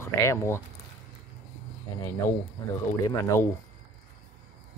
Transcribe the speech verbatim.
rẻ mua. Cái này nu, nó được ưu điểm là nu.